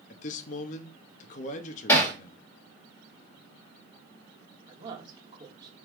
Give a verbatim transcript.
At this moment, the coadjutor came in. I was, of course.